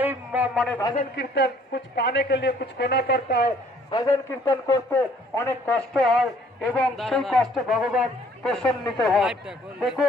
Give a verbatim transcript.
মানে ভজন কীর্তন कुछ पाने के लिए कुछ खोना पड़ता है। भजन कीर्तन करते अनेक कष्ट है एवं সেই কষ্টে ভগবান প্রসন্নিত হয়। দেখো